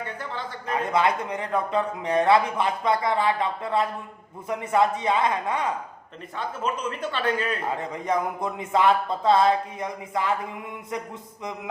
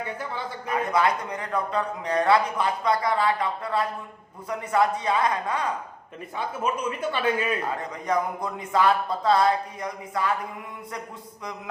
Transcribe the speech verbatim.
कैसे भरा सकते हैं? अरे भाई तो मेरे डॉक्टर मेरा भी भाजपा का राज डॉक्टर राजभूषण निषाद जी आए हैं ना, तो निषाद के वोट तो वो भी तो काटेंगे। अरे भैया उनको निषाद पता है कि निषाद उनसे